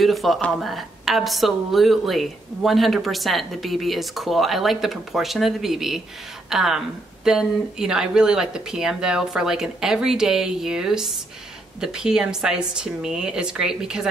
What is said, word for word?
Beautiful, Alma. Absolutely, one hundred percent the B B is cool. I like the proportion of the B B. Um, then, you know, I really like the P M though. For like an everyday use, the P M size to me is great because